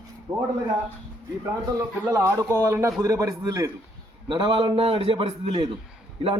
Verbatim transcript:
టోటల్గా ఈ ప్రాంతంలో పిల్లలు ఆడుకోవాలన్నా కుదిరే పరిస్థితి లేదు, నడవాలన్నా నడిచే పరిస్థితి లేదు. ఇలా